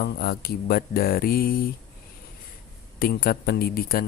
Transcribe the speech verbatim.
akibat dari tingkat pendidikan